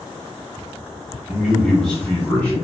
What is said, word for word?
He knew he was feverish.